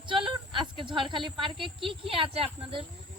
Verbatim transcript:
চলুন আজকে ঝড়খালি পার্কে কি কি আছে আপনাদের